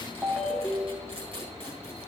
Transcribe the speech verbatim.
(no speech)